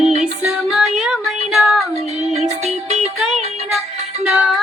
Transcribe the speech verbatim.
ఈ సమయమైనా ఈ స్థితికైనా నా